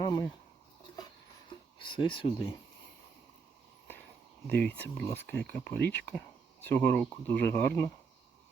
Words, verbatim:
Все сюди. Дивіться, будь ласка, яка порічка цього року, дуже гарна.